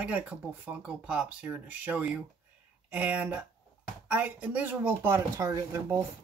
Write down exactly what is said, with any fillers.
I got a couple Funko Pops here to show you, and I and these were both bought at Target. They're both